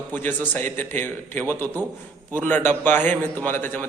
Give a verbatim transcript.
पूजेचं साहित्य ठेव ठेवत होतो. पूर्ण डब्बा आहे, मी तुम्हाला त्याच्यामध्ये